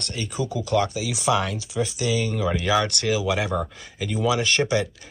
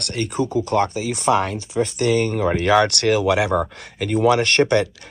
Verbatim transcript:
a cuckoo clock that you find thrifting or at a yard sale, whatever, and you want to ship it